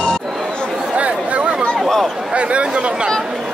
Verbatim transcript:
eh eh oui ma waaw eh nee nañ ko ndox nag